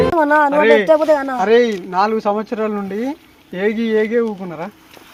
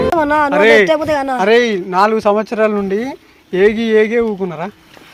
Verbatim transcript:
అరే నాలుగు సంవత్సరాల నుండి ఏగి ఏగే ఊకున్నారా?